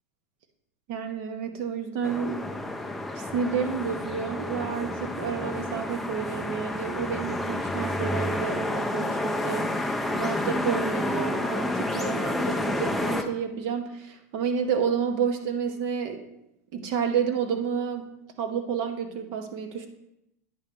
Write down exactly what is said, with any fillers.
Yani, evet, o yüzden sinirlerim bozuluyor ve artık, eee, mesafe koyuyorum. Yani, bu benim için zorlaştırıyor açıkçası. Rahatlatıyorum yani. Artık istediğim şeyi yapacağım ama yine de odama boş demesine içerledim. Odamı tablo falan götürüp asmayı düş